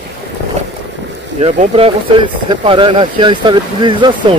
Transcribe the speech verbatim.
E é bom para vocês repararem aqui a estabilização.